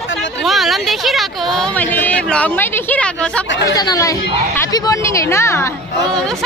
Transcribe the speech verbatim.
उहाँहरूलाई पनि देखिरहेको मैले भ्लगमै देखिरहेको सबैजनालाई ह्याप्पी बर्निङ होइन।